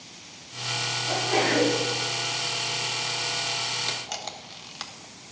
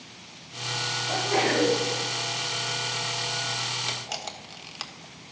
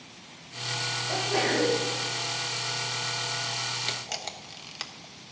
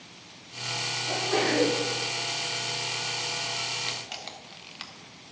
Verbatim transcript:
(no speech)